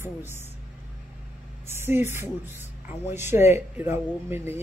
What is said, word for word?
foods seafoods àwọn iṣẹ́ ìràwọ̀ omi nìyẹn.